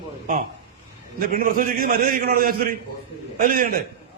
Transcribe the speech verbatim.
ആ പിന്നെ പ്രസവിച്ചിരിക്കുന്നത് മരുന്ന് കഴിക്കണോ ആശുപത്രി അതിൽ ചെയ്യണ്ടേ?